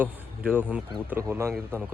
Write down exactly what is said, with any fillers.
ਜਦੋਂ ਹੁਣ ਕਬੂਤਰ ਖੋਲਾਂਗੇ ਤਾਂ ਤੁਹਾਨੂੰ